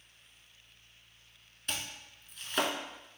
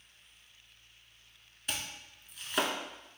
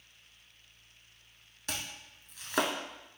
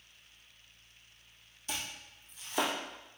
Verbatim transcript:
(no speech)